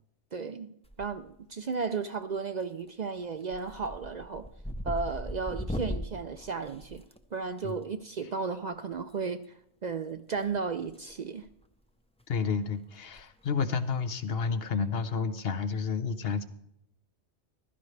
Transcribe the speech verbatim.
对，然后这现在就差不多那个鱼片也腌好了，然后呃要一片一片的下进去，不然就一起倒的话可能会呃粘到一起。对对对，如果粘到一起的话，你可能到时候夹就是一夹